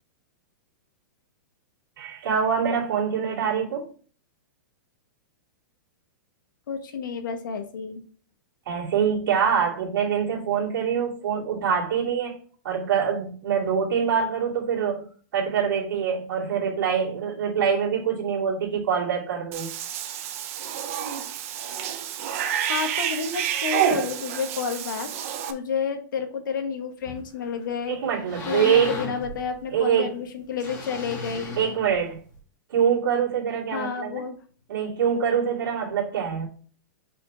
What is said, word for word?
क्या हुआ, मेरा फोन क्यों नहीं उठा रही तू? कुछ नहीं, बस ऐसे ही। ऐसे ही क्या? कितने दिन से फोन कर रही हूँ, फोन उठाती नहीं है। और क, मैं दो तीन बार करूँ तो फिर कट कर देती है, और फिर रिप्लाई रिप्लाई में भी कुछ नहीं बोलती कि कॉल बैक कर लूँ। हाँ तो वही मैं क्यों करूँ तुझे कॉल बैक। तुझे तेरे को तेरे न्यू फ्रेंड्स मिल गए। एक मिनट, तू मुझे बिना वेट। बताए अपने कॉलेज एक एडमिशन के लिए भी चले गई। एक मिनट। क्यों करूँ से तेरा क्या हाँ मतलब है? वो नहीं, क्यों करूँ से तेरा मतलब क्या है?